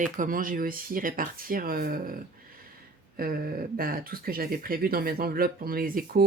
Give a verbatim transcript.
et comment j'ai aussi répartir euh, euh, bah, tout ce que j'avais prévu dans mes enveloppes pendant les échos.